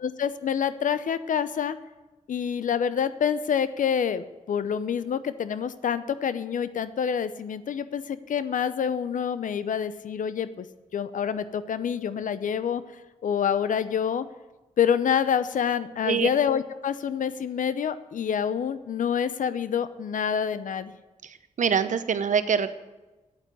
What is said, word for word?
Entonces, me la traje a casa y la verdad pensé que, por lo mismo que tenemos tanto cariño y tanto agradecimiento, yo pensé que más de uno me iba a decir: "Oye, pues yo ahora me toca a mí, yo me la llevo", o ahora yo, pero nada, o sea, al día de Sí. hoy ya pasó un mes y medio y aún no he sabido nada de nadie. Mira, antes que nada hay que re